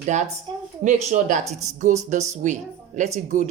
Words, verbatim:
that, make sure that it goes this way. Let it go